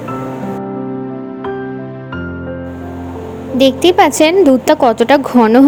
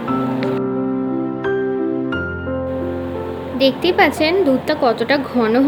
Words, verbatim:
দেখতেই পাচ্ছেন দুধটা কতটা ঘন